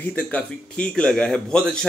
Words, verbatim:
अभी तक काफी ठीक लगा है, बहुत अच्छा